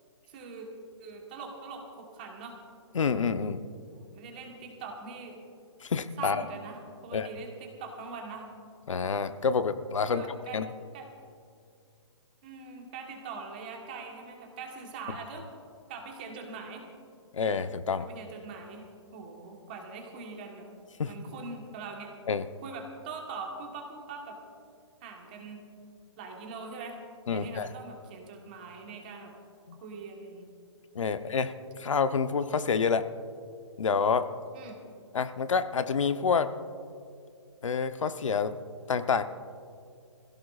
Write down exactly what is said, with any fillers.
คือคือตลกตลกขบขันเนาะอืมอืมอืมไม่ได้เล่นติ๊กต็อกนี่เศร้าตายเหมือนกันนะปกเออติเล่นติ๊กต็อกทั้งวันนะอ่าก็ปกติหลายคนก็เหมือนกันการการอืมการติดต่อระยะไกลใช่ไหมแบบการสื่อสารอาจจะกลับไปเขียนจดหมายเออถูกต้องกลับไปเขียนจดหมายโอ้โหกว่าจะได้คุยกันแบบเหมือนคุณกับเราเนี่ยเออคุยแบบโต้ตอบปุ๊บปั๊บปุ๊บปั๊บแบบห่างกันหลายกิโลใช่ไหมแทนที่เราอืมใช่จะต้องแบบเขียนจดหมายในการแบบคุยอะไรอย่างนี้เออเอ๊ะข้าวคุณพูดข้อเสียเยอะแหละเดี๋ยวอืมอ่ะมันก็อาจจะมีพวกเออข้อเสียต่างๆ